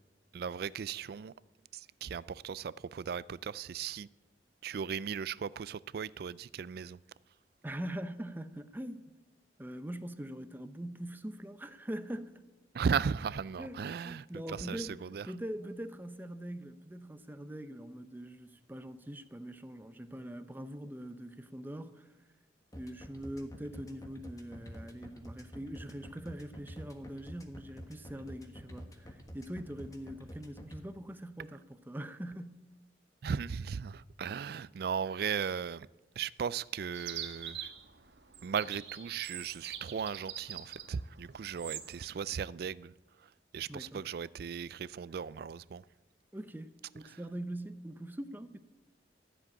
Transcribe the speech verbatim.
La vraie question qui est importante à propos d'Harry Potter, c'est si tu aurais mis le choix peau sur toi, il t'aurait dit quelle maison. Euh, moi, je pense que j'aurais été un bon pouf souffle, hein. Ah non, le Non, personnage peut-être secondaire. peut-être peut-être un cerf d'aigle, peut-être un cerf d'aigle en mode euh, je suis pas gentil, je suis pas méchant, genre j'ai pas la bravoure de, de Gryffondor. Et je veux peut-être au niveau de, euh, allez, de ma réflexion, je, ré- je préfère réfléchir avant d'agir, donc je dirais plus cerf d'aigle, tu vois. Et toi, il t'aurait mis dans quelle maison? Je sais pas pourquoi Serpentard pour toi. Non, en vrai, euh, je pense que malgré tout, je, je suis trop un gentil en fait. Du coup, j'aurais été soit Serre d'Aigle, et je pense pas D'accord. que j'aurais été Gryffondor malheureusement. Ok, donc cerf d'aigle aussi, ou pouf souffle, hein.